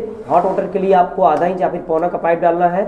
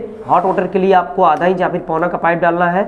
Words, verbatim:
Hot water के लिए आपको आधा इंच या फिर पौना का पाइप डालना है।